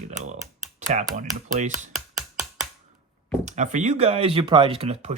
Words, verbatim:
Get that little tap on into place. Now for you guys, you're probably just gonna push